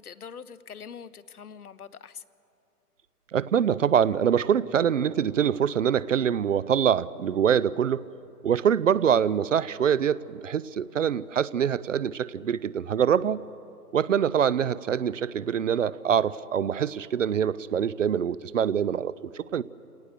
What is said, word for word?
تقدروا تتكلموا وتتفهموا مع بعض أحسن. أتمنى طبعًا، أنا باشكرِك فعلًا إن أنتِ اديتيني الفرصة إن أنا أتكلم وأطلّع اللي جوايا ده كله، وباشكرِك برضه على النصايح شوية ديّة، باحس فعلًا حاسس إن هي هتساعدني بشكل كبير جدًا، هاجرّبها وأتمنى طبعًا إنها تساعدني بشكل كبير إن أنا أعرف أو ما أحسش كده إن هي ما بتسمعنيش دايمًا وتسمعني دايمًا على طول، شكرًا